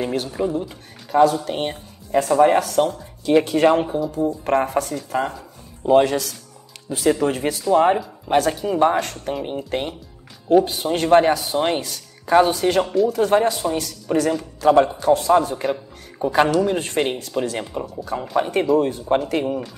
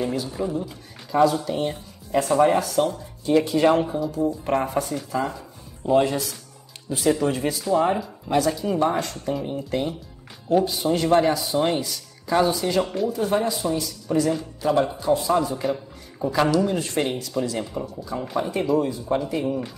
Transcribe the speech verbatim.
mesmo produto, caso tenha essa variação, que aqui já é um campo para facilitar lojas do setor de vestuário, mas aqui embaixo também tem opções de variações, caso sejam outras variações. Por exemplo, trabalho com calçados, eu quero colocar números diferentes, por exemplo, colocar um quarenta e dois, um quarenta e um,